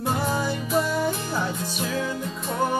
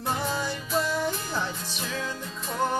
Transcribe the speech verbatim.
My way, I turn the corner.